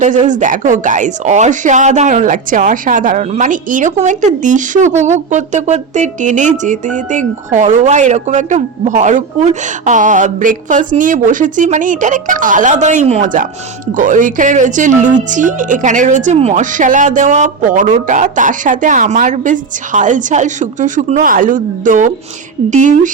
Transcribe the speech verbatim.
Just দেখো guys, অসাধারণ লাগছে, অসাধারণ। মানে এরকম একটা দৃশ্য উপভোগ করতে করতে ট্রেনে যেতে যেতে ঘরোয়া এরকম একটা ভরপুর ব্রেকফাস্ট নিয়ে বসেছি, মানে এটার একটা আলাদাই মজা। এখানে রয়েছে লুচি, এখানে রয়েছে মশলা দেওয়া পরোটা, তার সাথে আমার বেশ ঝাল ঝাল শুকনো শুকনো আলুর দম, ডিম